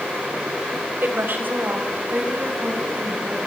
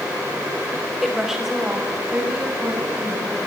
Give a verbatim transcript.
It rushes along.